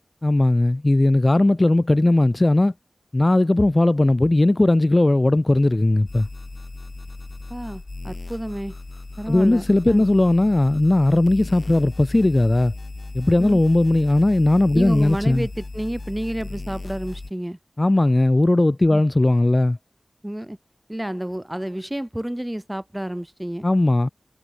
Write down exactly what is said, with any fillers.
ஆமாங்க. இது எனக்கு ஆரம்பத்தில ரொம்ப கடினமா இருந்துச்சு. ஆனா, நான் அதுக்கப்புறம் ஃபாலோ பண்ண போயிட்டு எனக்கு ஒரு அஞ்சு கிலோ உ உடம்பு குறைஞ்சிருக்குங்க இப்ப. ஆ, அற்புதமே! அது பரவால்ல. வந்து சில பேர் என்ன சொல்லுவாங்கன்னா, "என்ன அரை மணிக்கு சாப்பிடுற அப்புறம் பசி எடுக்காதா? எப்படியா ம். இருந்தாலும் ஒன்பது மணி" ஆனா நானும் நீங்க அப்படிதான் உங்க நெனச்சேன். மனைவிய திட்டுனீங்க. இப்ப நீங்களே அப்படி சாப்பிட ஆரம்பிச்சுட்டீங்க. ஆமாங்க. ஊரோட ஒத்தி ம். வாழன்னு சொல்லுவாங்கல்ல. ம். இல்ல அந்த ஒ அந்த விஷயம் புரிஞ்சு நீங்க சாப்பிட ஆரம்பிச்சுட்டீங்க. ஆமா.